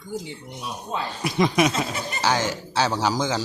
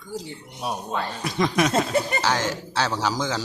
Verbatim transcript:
ขึ้นนี่หล่อไหวไอ้ไอ้บังคับมือกัน